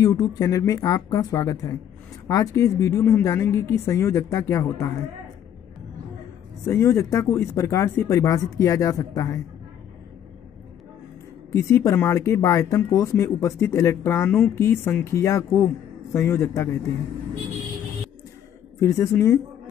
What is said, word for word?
YouTube channel में आपका स्वागत है। आज के इस वीडियो में हम जानेंगे कि संयोजकता क्या होता है। संयोजकता को इस प्रकार से परिभाषित किया जा सकता है। किसी परमाणु के बाह्यतम कोश में उपस्थित इलेक्ट्रॉनों की संख्या को संयोजकता कहते हैं। फिर से सुनिए,